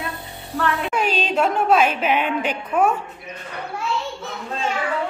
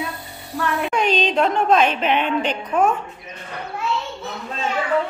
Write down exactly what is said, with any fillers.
मारे भाई दोनों भाई बहन देखो